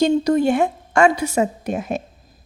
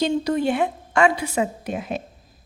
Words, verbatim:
किंतु यह अर्ध सत्य है।